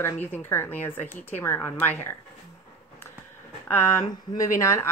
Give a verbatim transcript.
that I'm using currently as a heat tamer on my hair. Um, moving on,